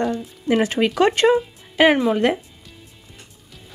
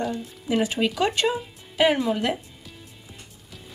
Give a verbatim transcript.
de nuestro bizcocho en el molde.